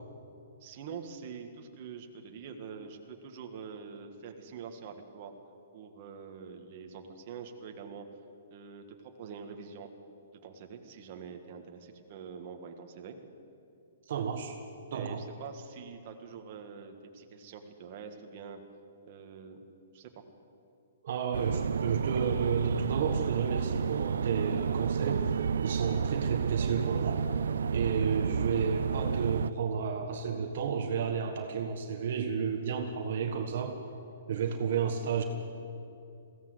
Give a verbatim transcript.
Sinon, c'est tout ce que je peux te dire. Euh, Je peux toujours euh, faire des simulations avec toi pour euh, les entretiens. Je peux également euh, te proposer une révision de ton C V. Si jamais tu es intéressé, tu peux m'envoyer ton C V. Ça marche. Et je sais D'accord. pas si tu as toujours euh, des petites questions qui te restent ou bien, euh, je sais pas. Ah, ouais, je, je te, tout d'abord, je te remercie pour tes conseils. Ils sont très très précieux pour moi. Et je vais pas te prendre assez de temps. Je vais aller attaquer mon C V. Je vais le bien travailler comme ça. Je vais trouver un stage